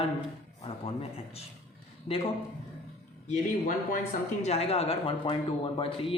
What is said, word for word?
One और upon में H. देखो ये भी वन पॉइंट समथिंग जाएगा, अगर one point two one point three